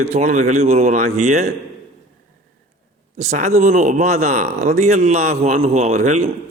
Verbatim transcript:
தோழர்களில் ஒருவராகிய சஅத் இப்னு உபாதா ரலியல்லாஹு அன்ஹு அவர்கள்